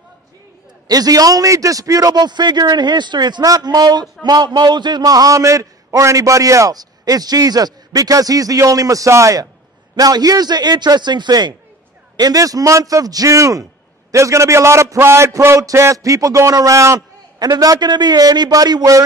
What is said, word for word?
is the only disputable figure in history. It's not Mo, Mo, Moses, Muhammad, or anybody else. It's Jesus, because he's the only Messiah. Now, here's the interesting thing. In this month of June, there's going to be a lot of pride protests, people going around, and there's not going to be anybody worried